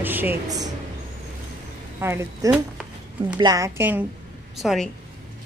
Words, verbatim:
Shades. அடுத்து black and sorry